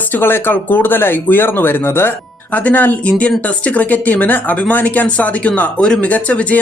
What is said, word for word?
ടെസ്റ്റുകളേക്കാൾ കൂടുതലായി ഉയർന്നു വരുന്നത്. അതിനാൽ ഇന്ത്യൻ ടെസ്റ്റ് ക്രിക്കറ്റ് ടീമിന് അഭിമാനിക്കാൻ സാധിക്കുന്ന ഒരു മികച്ച വിജയം